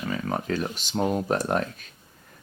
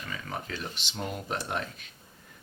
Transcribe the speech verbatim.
I mean, it might be a little small, but like